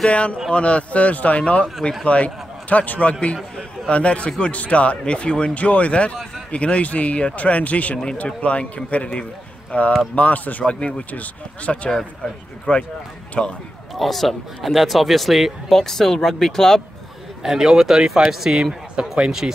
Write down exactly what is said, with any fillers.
Down on a Thursday night we play touch rugby, and that's a good start, and if you enjoy that you can easily uh, transition into playing competitive uh, Masters rugby, which is such a, a great time. Awesome. And that's obviously Box Hill Rugby Club and the over thirty-fives team, the Quenchy